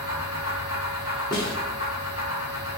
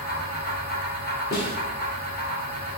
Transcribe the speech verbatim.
(no speech)